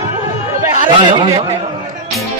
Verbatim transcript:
hello